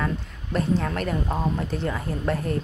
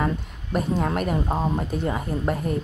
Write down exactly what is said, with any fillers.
bê nhà mấy đằng o mấy tới giờ hiện bê